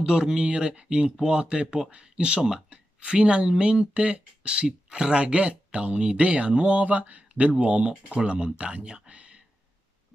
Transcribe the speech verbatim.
dormire in quote, può... insomma, finalmente si traghetta un'idea nuova dell'uomo con la montagna.